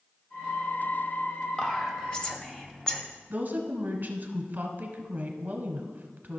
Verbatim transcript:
are listening to. Those are the merchants who thought they could write well enough to